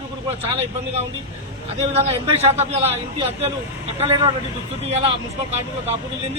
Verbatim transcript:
కూడా చాలా ఇబ్బందిగా ఉంది. అదేవిధంగా ఎనభై శాతం ఇలా ఇంటి అద్దెలు కట్టలేనటువంటి దుస్థితి ఇలా మున్సిపల్ కార్మికులు దాపుదిల్లింది.